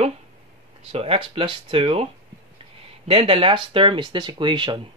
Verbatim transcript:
So x plus two. Then the last term is this equation.